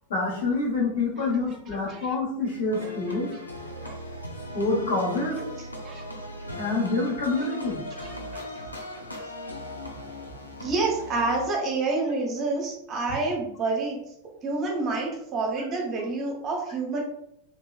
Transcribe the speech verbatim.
especially when people use platforms to share skills, support causes, and build community. Yes, as the A I raises, I worry human might forget the value of human